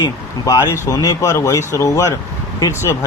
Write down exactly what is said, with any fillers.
बारिश होने पर वही सरोवर फिर से